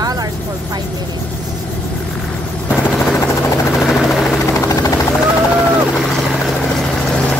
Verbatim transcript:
dollars for five minutes.